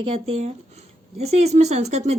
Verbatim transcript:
कहते हैं। जैसे इसमें संस्कृत में